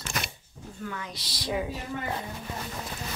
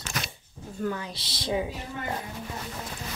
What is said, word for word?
of my shirt.